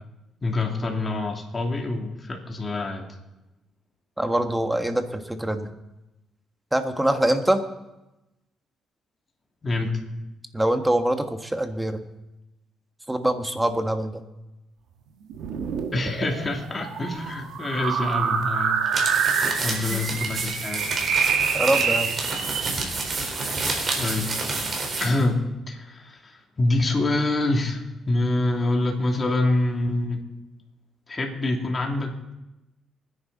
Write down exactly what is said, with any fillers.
ممكن اختار ان انا مع اصحابي وفي شقة صغيرة عادي. أنا برضو أيدك في الفكرة دي. تعرف تكون أحلى إمتى؟ امتى؟ لو أنت ومراتك وفي شقة كبيرة، فوق بقى من الصحاب والهبل ده. ماشي يا عم عادي. ربنا يستر لك الحياة. يا رب يا عم. طيب. اديك سؤال. ما اقول لك مثلا، تحب يكون عندك